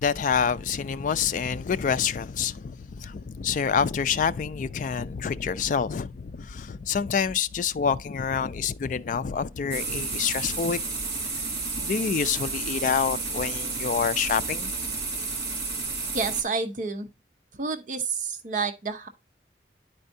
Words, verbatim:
that have cinemas and good restaurants. So after shopping, you can treat yourself. Sometimes just walking around is good enough after a stressful week. Do you usually eat out when you're shopping? Yes, I do. Food is like the